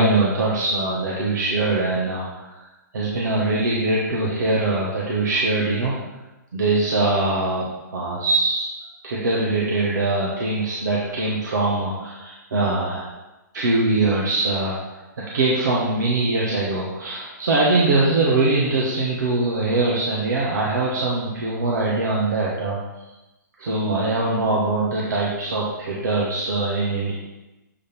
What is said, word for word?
your thoughts uh, that you shared, and uh, it's been uh, really great to hear uh, that you shared, you know, these uh, uh, theater related uh, things that came from uh, few years, uh, that came from many years ago. So I think this is a really interesting to hear, and yeah, I have some few more idea on that. Uh, so I have know about the types of theaters uh, in